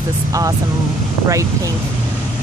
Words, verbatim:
this awesome bright pink